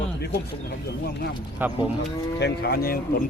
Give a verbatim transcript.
มีความสุขนะครับอย่างง่ามๆครับผมแข้งขาเนี่ยผล